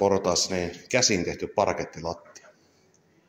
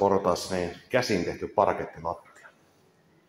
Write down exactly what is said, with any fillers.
porotas, niin käsin tehty parkettilattia.